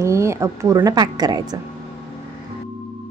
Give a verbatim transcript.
आणि पूर्ण पॅक करायचं.